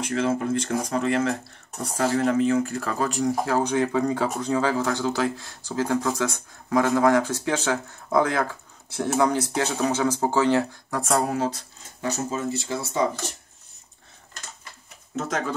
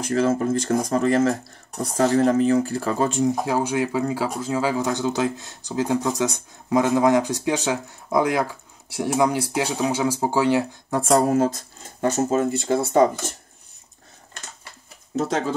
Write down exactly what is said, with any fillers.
wiadomo, polędwiczkę nasmarujemy. Zostawimy na minimum kilka godzin. Ja użyję pojemnika próżniowego, także tutaj sobie ten proces marynowania przyspieszę, ale jak się nam nie spieszy, to możemy spokojnie na całą noc naszą polędwiczkę zostawić. Do tego